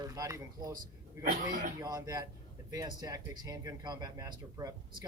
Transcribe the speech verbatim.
Not even close. We go way beyond that. Advanced tactics, handgun combat master prep.